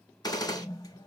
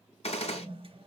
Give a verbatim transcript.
(no speech)